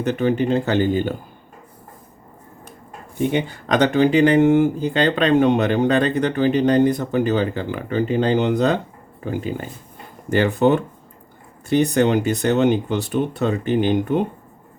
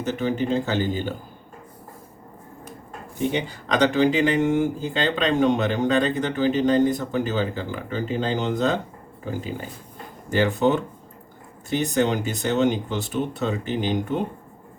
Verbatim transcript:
तर twenty nine खाली लिहिलं. ठीक आहे. आता ट्वेंटी नाईन ही काय प्राईम नंबर आहे, मग डायरेक्ट इथं ट्वेंटी नाईननीच आपण डिवाइड करणार. ट्वेंटी नाईन वन जा twenty nine. Therefore three seventy seven equals to thirteen into